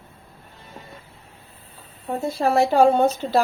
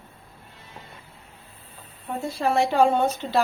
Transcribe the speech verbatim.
আমাদের সময়টা অলমোস্ট